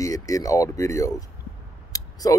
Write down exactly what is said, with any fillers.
did in all the videos. So